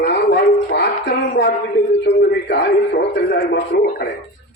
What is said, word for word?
వారు పాత్రను మార్పిడి చెందిన కానీ స్తోత్రదారు మాత్రం ఒక్కడే.